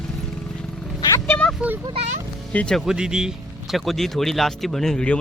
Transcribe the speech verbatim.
आज ते मग फुल कुठं आहे ही छकू दीदी छकू दी थोडी लास्टची बनवून व्हिडिओ